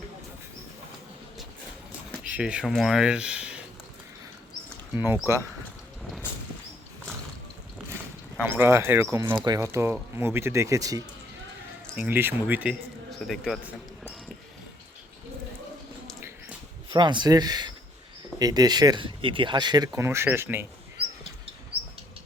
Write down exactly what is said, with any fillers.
সেই সময়ের নৌকা, আমরা এরকম নৌকায় হয়তো মুভিতে দেখেছি, ইংলিশ মুভিতে। তো দেখতে পাচ্ছেন ফ্রান্সের এই দেশের ইতিহাসের কোনো শেষ নেই।